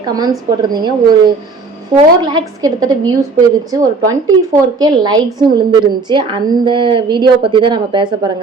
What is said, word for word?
Comments போட்டிருந்தீங்க. ஒரு four lakhs கிட்டத்தட்ட வியூஸ் போயிருந்துச்சு, ஒரு டுவெண்ட்டி ஃபோர் கே லைக்ஸும் விழுந்துருந்துச்சு. அந்த வீடியோவை பற்றி தான் நம்ம பேச போகிறோங்க.